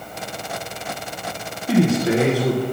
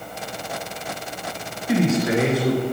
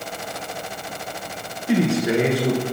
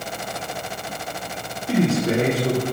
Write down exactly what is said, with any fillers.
In these days